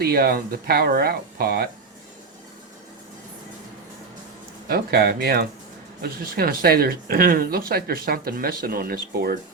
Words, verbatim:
the uh, the power out pot. Okay, yeah. I was just gonna say there's looks like there's something missing on this board.